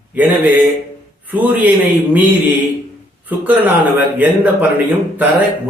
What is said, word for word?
எனவே சூரியனை மீறி சுக்கிரனானவர் எந்த பலனையும் தர